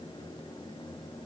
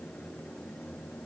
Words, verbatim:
(no speech)